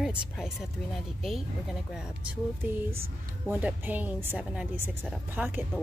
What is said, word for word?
It's priced at three ninety-eight. We're gonna grab two of these. We'll end up paying seven ninety-six out of pocket, but